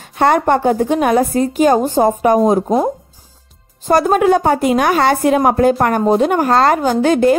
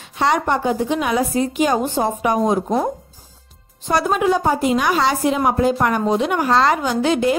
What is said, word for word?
Hair பார்க்கறதுக்கு நல்லா சில்கியாகவும் சாஃப்டாகவும் இருக்கும். ஸோ அது மட்டும் இல்லை பார்த்தீங்கன்னா ஹேர் சீரம் அப்ளை பண்ணும்போது நம்ம ஹேர் வந்து டே